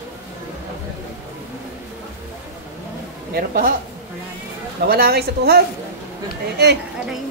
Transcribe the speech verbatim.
Meron pa ho. Nawala kayo sa tuhod. Eh, eh.